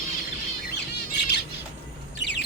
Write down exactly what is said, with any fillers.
(no speech)